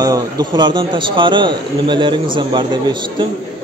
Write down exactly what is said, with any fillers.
Duxulardan tashqari nimalaringiz ham bor deb eshitdim.